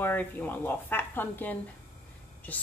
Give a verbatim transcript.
Or if you want a little fat pumpkin,